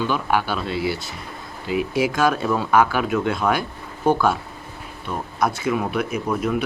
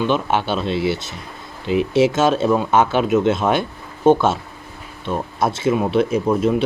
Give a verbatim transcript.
সুন্দর আকার হয়ে গিয়েছে। তো এই একার এবং আকার যোগে হয় ওকার। তো আজকের মতো এ পর্যন্ত।